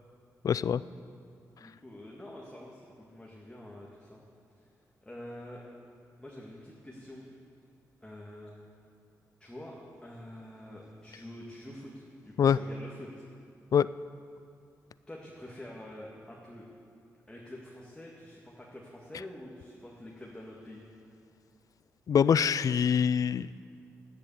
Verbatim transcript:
Ouais, c'est vrai. Du coup, euh, non, ça, ça, moi j'aime bien euh, tout ça. Euh, Moi j'avais une petite question. Euh, Tu vois, euh, tu joues, tu joues au foot. Du Ouais, coup, il y a le foot. ouais. Toi, tu préfères euh, un peu les clubs français, tu supportes un club français ou tu supportes les clubs d'un autre pays? Bah moi je suis